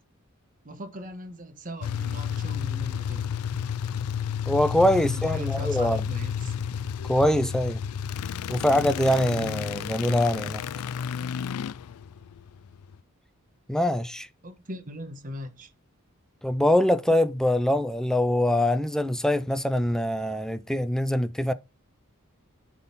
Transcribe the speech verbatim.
بفكر يعني ننزل نتسوق ونقعد شغل هو كويس يعني، ونتفسح ايوه. كويس. كويس ايوه. وفي حاجات يعني جميلة يعني هناك. ماشي. اوكي برنس ماشي. طب بقول لك، طيب لو لو هننزل نصيف مثلا، آه، نت- ننزل نتفق